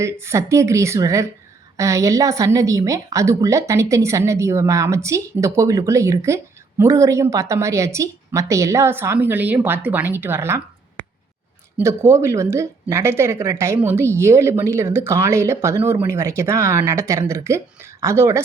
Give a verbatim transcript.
சத்தியகிரீஸ்வரர் எல்லா சன்னதியுமே அதுக்குள்ளே தனித்தனி சன்னதி அமைச்சு இந்த கோவிலுக்குள்ளே இருக்குது. முருகரையும் பார்த்த மாதிரி ஆச்சு, மற்ற எல்லா சாமிகளையும் பார்த்து வணங்கிட்டு வரலாம். இந்த கோவில் வந்து நடை திறக்கிற டைம் வந்து ஏழு மணிலேருந்து காலையில் பதினோரு மணி வரைக்கும் தான் நடை திறந்துருக்கு. அதோட